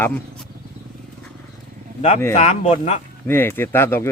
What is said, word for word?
ดับสามบนเนาะนี่สิตาตก